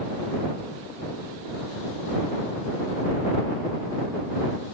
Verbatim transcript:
(no speech)